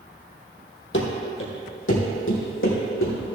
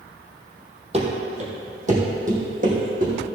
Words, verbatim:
(no speech)